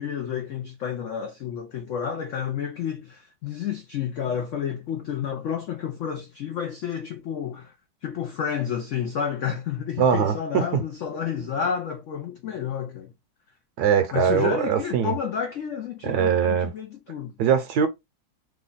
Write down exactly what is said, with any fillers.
filhos aí que a gente tá indo na segunda temporada, cara, eu meio que desisti, cara. Eu falei, puta, na próxima que eu for assistir vai ser tipo, tipo Friends, assim, sabe, cara? Não tem que Aham. pensar nada, só dar risada, pô, é muito melhor, cara. É, Mas cara, eu, sugere aí que pode assim, mandar que a gente, a gente é, vê de tudo. você já assistiu